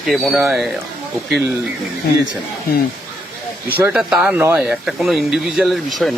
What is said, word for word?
কে মনে হয় উকিল দিয়েছেন, বিষয়টা তা নয়, একটা কোনো ইন্ডিভিজুয়ালের বিষয়